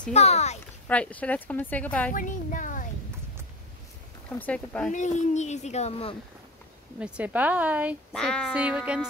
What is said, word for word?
Five. Right, so let's come and say goodbye. twenty-nine. Come say goodbye. A million years ago, Mum. Let's say bye. Bye. See, see you again.